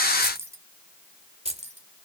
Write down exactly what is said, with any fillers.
(no speech)